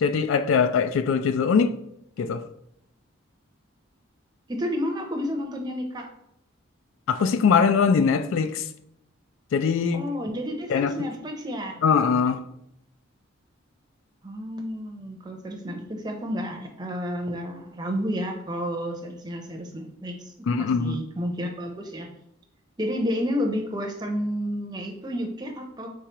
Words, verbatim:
Jadi ada kayak judul-judul unik gitu. Itu di mana aku bisa nontonnya nih, Kak? Aku sih kemarin nonton di Netflix. Jadi Oh, jadi dia enak. series Netflix ya? Heeh. Oh, kalau series Netflix ya aku nggak eh, nggak ragu ya kalau seriesnya series Netflix pasti Mm-mm. kemungkinan bagus ya. Jadi dia ini lebih ke westernnya itu U K atau